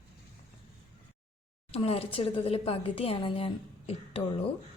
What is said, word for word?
നമ്മൾ അരച്ചെടുത്തതിൽ പകുതിയാണ് ഞാൻ ഇട്ടുള്ളൂ.